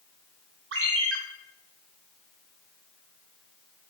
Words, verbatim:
(no speech)